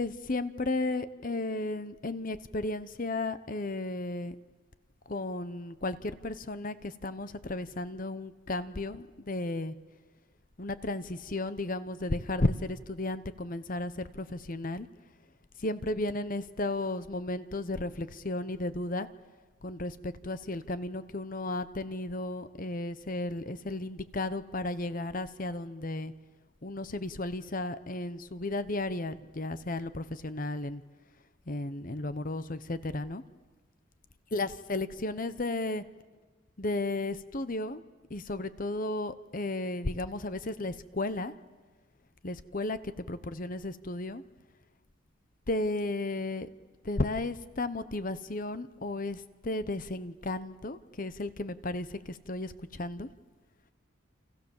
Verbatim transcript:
Siempre eh, en mi experiencia eh, con cualquier persona que estamos atravesando un cambio, de una transición, digamos, de dejar de ser estudiante, comenzar a ser profesional, siempre vienen estos momentos de reflexión y de duda con respecto a si el camino que uno ha tenido es el, es el indicado para llegar hacia donde uno se visualiza en su vida diaria, ya sea en lo profesional, en, en, en lo amoroso, etcétera, ¿no? Las elecciones de, de estudio y sobre todo, eh, digamos, a veces la escuela, la escuela que te proporciona ese estudio, te, te da esta motivación o este desencanto, que es el que me parece que estoy escuchando,